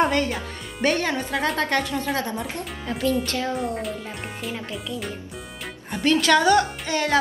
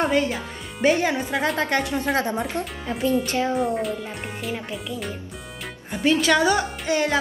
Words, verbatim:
A Bella. Bella, nuestra gata, ¿qué ha hecho nuestra gata, Marco? Ha pinchado la piscina pequeña. Ha pinchado eh, la